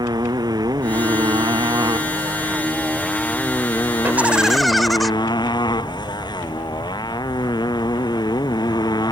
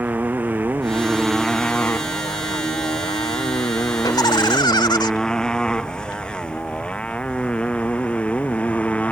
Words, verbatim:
(no speech)